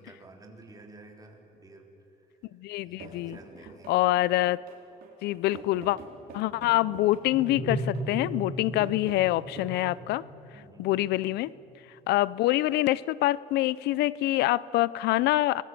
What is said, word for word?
तक आनंद लिया जाएगा डियर जी, जी, जी। किरण देवी। और अ, जी बिल्कुल, वहाँ आप बोटिंग भी कर सकते हैं, बोटिंग का भी है, ऑप्शन है आपका बोरीवली में। अ, बोरीवली नेशनल पार्क में एक चीज़ है कि आप अ, खाना